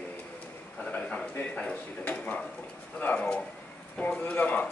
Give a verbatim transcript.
戦いにかけて対応していただきます。ただあのこの図がまあ